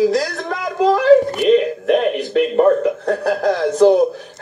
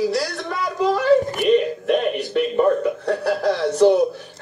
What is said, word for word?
This bad boy? Yeah, that is Big Bertha. So